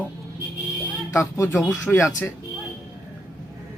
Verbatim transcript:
তাৎপর্য অবশ্যই আছে।